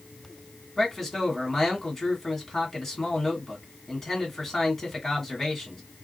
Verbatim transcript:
Breakfast over, my uncle drew from his pocket a small notebook, intended for scientific observations,